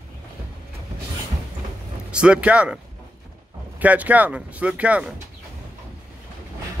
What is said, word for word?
Slip counter. Catch counter. Slip counter.